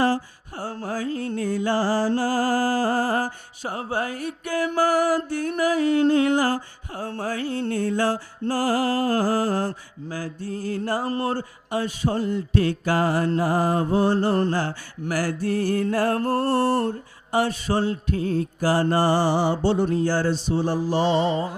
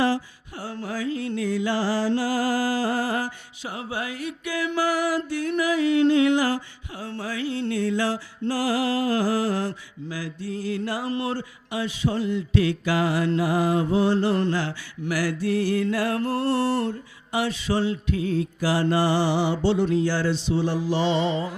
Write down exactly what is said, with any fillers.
আমায় নিলানা সবাইকে মদিনায় নিলা আমায় নিলানা মদিনা মোর আসল ঠিকানা বলো না মদিনা মোর আসল ঠিকানা বলুন ইয়া রাসূলুল্লাহ।